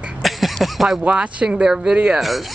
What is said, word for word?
by watching their videos.